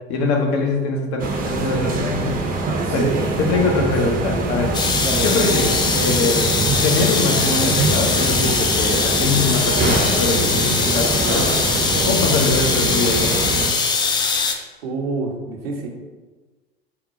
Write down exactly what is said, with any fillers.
Y en el apocalipsis tienes que estar con te tengo otra pregunta. A ver, ¿qué prefieres? ¿Tener un matrimonio pecado? Es decir, que la gente más persona o pasar el resto de tu vida? Uh, difícil.